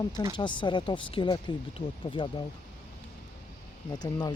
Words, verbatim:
Ten czas saratowski lepiej by tu odpowiadał na ten nalot.